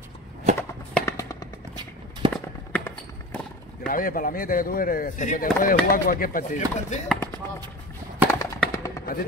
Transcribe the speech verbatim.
Gravé, para la mierda que tú eres, que te puedes jugar cualquier partido. ¿Cualquier partido?